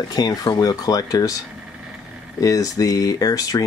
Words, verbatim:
that came from Wheel Collectors is the Airstream